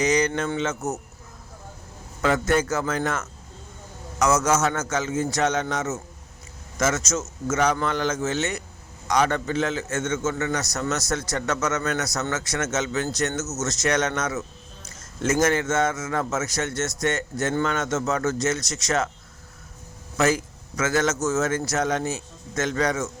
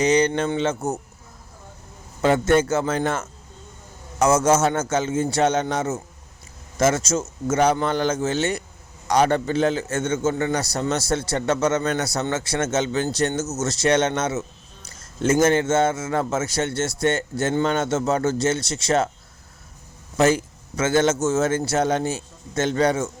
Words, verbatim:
ఏఎన్ఎంలకు ప్రత్యేకమైన అవగాహన కలిగించాలన్నారు. తరచూ గ్రామాలకు వెళ్ళి ఆడపిల్లలు ఎదుర్కొంటున్న సమస్యలు చట్టపరమైన సంరక్షణ కల్పించేందుకు కృషి చేయాలన్నారు. లింగ నిర్ధారణ పరీక్షలు చేస్తే జరిమానాతో పాటు జైలు శిక్షపై ప్రజలకు వివరించాలని తెలిపారు.